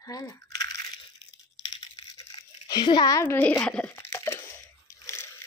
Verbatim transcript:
Sad.